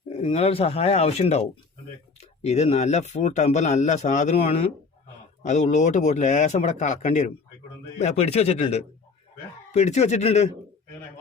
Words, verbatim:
നിങ്ങളൊരു സഹായം ആവശ്യമുണ്ടാവും. ഇത് നല്ല ഫുൾ ടെമ്പർ നല്ല സാധനമാണ്. അത് ഉള്ളോട്ട് പോയിട്ട് ലേശം ഇവിടെ കളക്കേണ്ടി വരും. പിടിച്ചു വെച്ചിട്ടുണ്ട് പിടിച്ചു വെച്ചിട്ടുണ്ട്